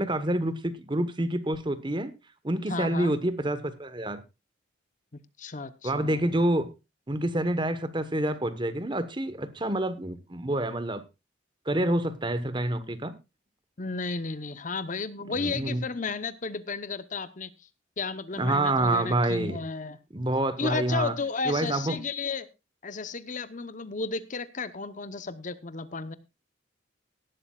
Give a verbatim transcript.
में काफ़ी सारी ग्रुप सी की ग्रुप सी की पोस्ट होती है, उनकी हाँ, सैलरी हाँ। होती है पचास पचपन हज़ार। अच्छा, तो आप अच्छा। देखिए जो उनकी सैलरी डायरेक्ट सत्तर अस्सी हज़ार पहुँच जाएगी, मतलब अच्छी अच्छा मतलब वो है मतलब करियर हो सकता है सरकारी नौकरी का। नहीं, नहीं, नहीं, हाँ भाई, वही है कि फिर हुँ। मेहनत पे डिपेंड करता है आपने क्या मतलब मेहनत हाँ, वगैरह की भाई। है। बहुत क्यों, भाई अच्छा हाँ, तो कि भाई आपको एसएससी के लिए एसएससी के लिए आपने मतलब वो देख के रखा है कौन कौन सा सब्जेक्ट मतलब पढ़ना है?